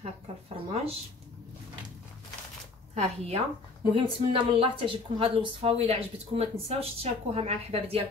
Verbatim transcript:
هكا الفرماج ها هي. مهم نتمنى من الله تعجبكم هذه الوصفه، وإلا عجبتكم ما تنساوش تشاركوها مع الحباب ديالكم